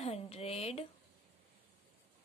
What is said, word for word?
hundred